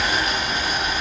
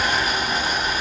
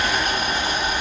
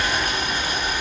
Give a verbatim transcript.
(no speech)